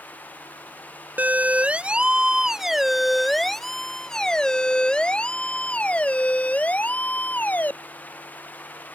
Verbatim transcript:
(no speech)